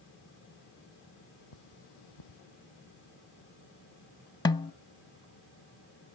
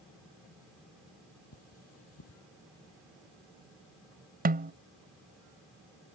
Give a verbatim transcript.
(no speech)